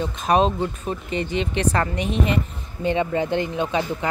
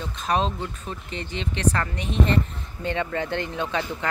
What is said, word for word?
तो खाओ good food के जी एफ के सामने ही है मेरा ब्रदर इन लोग का दुकान।